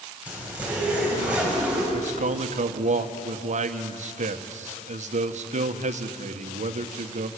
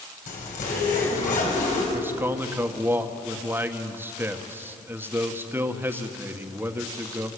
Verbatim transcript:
Raskolnikov walked with lagging steps, as though still hesitating whether to go